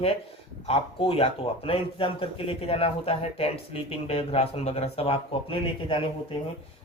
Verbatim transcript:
है आपको या तो अपना इंतजाम करके लेके जाना होता है, टेंट, स्लीपिंग बैग, राशन वगैरह सब आपको अपने लेके जाने होते हैं,